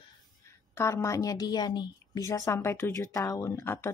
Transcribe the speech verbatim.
karmanya dia nih bisa sampai tujuh tahun atau